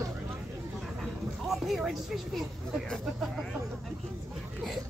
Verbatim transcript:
Oh, Peter, registration fee.